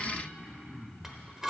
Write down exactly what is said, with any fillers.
(no speech)